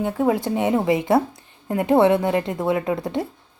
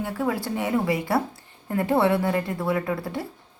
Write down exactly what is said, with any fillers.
നിങ്ങൾക്ക് വെളിച്ചെണ്ണയായാലും ഉപയോഗിക്കാം. എന്നിട്ട് ഓരോന്നേറായിട്ട് ഇതുപോലെ ഇട്ട് കൊടുത്തിട്ട്